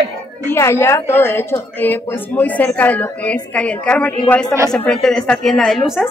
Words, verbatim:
Y allá, todo derecho, eh, pues muy cerca de lo que es Calle del Carmen. Igual estamos enfrente de esta tienda de luces.